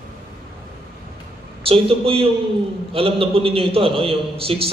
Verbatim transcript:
So ito po yung, alam na po ninyo ito, ano, yung six